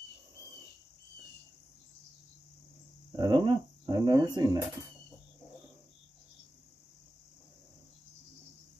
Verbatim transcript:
I don't know. I've never seen that.